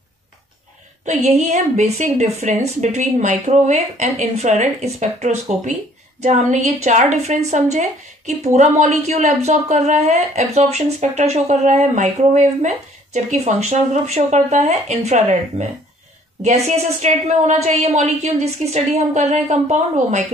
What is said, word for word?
तो यही है basic difference between microwave and infrared spectroscopy, जहां हमने ये चार डिफरेंस समझे कि पूरा मॉलिक्यूल एब्जॉर्ब कर रहा है, एब्जॉर्प्शन स्पेक्ट्रा शो कर रहा है माइक्रोवेव में, जबकि फंक्शनल ग्रुप शो करता है इंफ्रारेड में। गैसियस स्टेट में होना चाहिए मॉलिक्यूल जिसकी स्टडी हम कर रहे हैं कंपाउंड, वो माइक्रो